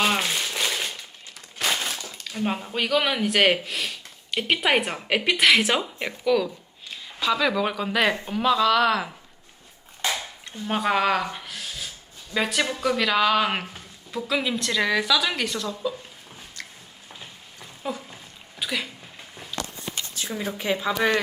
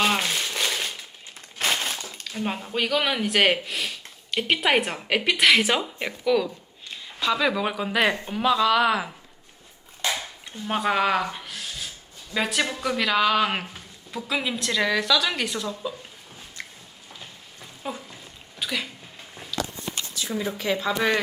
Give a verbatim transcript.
얼마 안 하고, 이거는 이제 에피타이저 에피타이저였고, 밥을 먹을 건데 엄마가 엄마가 멸치볶음이랑 볶음김치를 싸준 게 있어서 어, 어 어떡해, 지금 이렇게 밥을